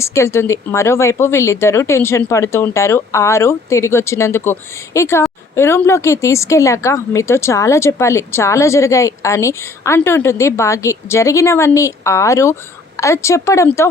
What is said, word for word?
తీసుకెళ్తుంది. మరోవైపు వీళ్ళిద్దరూ టెన్షన్ పడుతూ ఉంటారు ఆరు తిరిగి వచ్చినందుకు. ఇక రూమ్లోకి తీసుకెళ్ళాక మీతో చాలా చెప్పాలి, చాలా జరిగాయి అని అంటుంటుంది భాగ్య. జరిగినవన్నీ ఆరు చెప్పడంతో